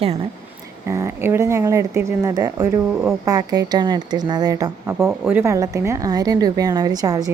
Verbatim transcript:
ആണ്. ഇവിടെ ഞങ്ങൾ എടുത്തിരുന്നത് ഒരു പാക്കായിട്ടാണ് എടുത്തിരുന്നത് കേട്ടോ. അപ്പോൾ ഒരു വെള്ളത്തിന് ആയിരം രൂപയാണ് അവർ ചാർജ്